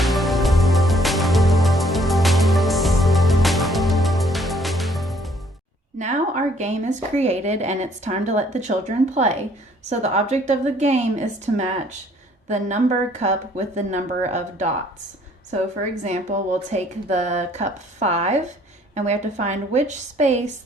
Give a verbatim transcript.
Now our game is created and it's time to let the children play. So the object of the game is to match the number cup with the number of dots. So for example, we'll take the cup five and we have to find which space